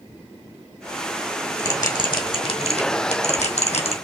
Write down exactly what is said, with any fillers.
(no speech)